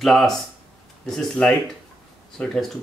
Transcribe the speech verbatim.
glass. This is light, so it has to